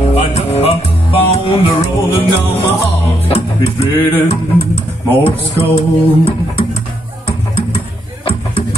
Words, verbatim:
Up on the road and now my heart is beating more skull.